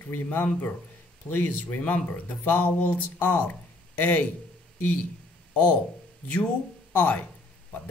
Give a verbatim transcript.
Remember, please remember, the vowels are A, E, O, U, I. But